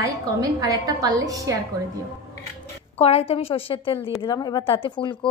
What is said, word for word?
Like comment আর একটা পারলে share করে দিও। কড়াইতে আমি সর্ষের তেল দিয়ে দিলাম, এবার তাতে ফুলকপি